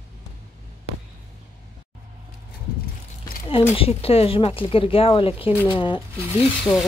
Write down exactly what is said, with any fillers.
مشيت جمعت القرقاع ولكن بيسو